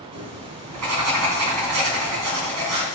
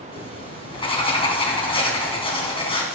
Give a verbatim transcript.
(no speech)